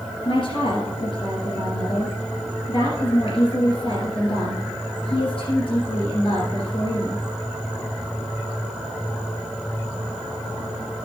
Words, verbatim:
"My child," replied the godmother, "that is more easily said than done. He is too deeply in love with Florine."